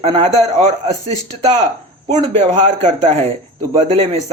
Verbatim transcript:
अनादर और अशिष्टता पूर्ण व्यवहार करता है तो बदले में